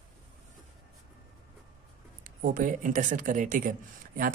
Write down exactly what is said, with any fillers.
ओ पे इंटरसेक्ट करे, ठीक है। यहाँ